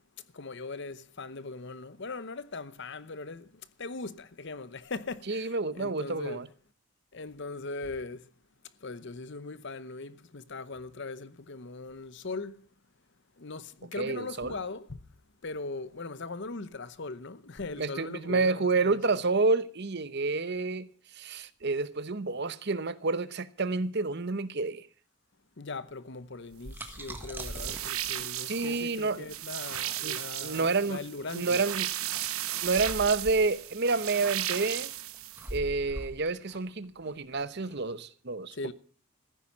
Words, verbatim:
como yo eres fan de Pokémon, ¿no? Bueno, no eres tan fan, pero eres... te gusta, dejémosle. Sí, me, me gusta Pokémon. Entonces, pues yo sí soy muy fan, ¿no? Y pues me estaba jugando otra vez el Pokémon Sol. No, okay, creo que no lo he jugado, pero bueno, me estaba jugando el Ultrasol, ¿no? El me, estoy, me, me jugué el Ultrasol y llegué eh, después de un bosque, no me acuerdo exactamente dónde me quedé. Ya, pero como por el inicio, creo, ¿verdad? Sí, no, la, la, no eran, no eran, no eran más de, mira, me aventé, eh, ya ves que son como gimnasios los, los, sí.